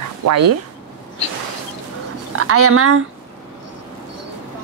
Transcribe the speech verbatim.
waaye ayama